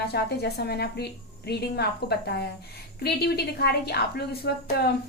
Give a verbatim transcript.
चाहते, जैसा मैंने अपनी रीडिंग में आपको बताया है। क्रिएटिविटी दिखा रहे हैं कि आप लोग इस वक्त